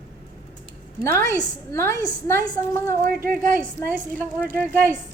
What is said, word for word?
Nice! Nice! Nice ang mga order guys. Nice ilang order guys.